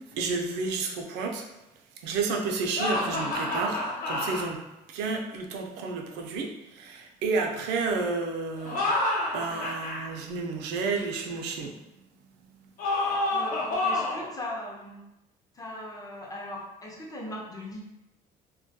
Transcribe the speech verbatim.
Je vais jusqu'aux pointes. Je laisse un peu sécher, après je me prépare. Comme ça, ils ont bien eu le temps de prendre le produit. Et après, euh, ben, je mets mon gel et je fais mon chimie. Est-ce que tu as, t'as, alors, est-ce que tu as une marque de lit?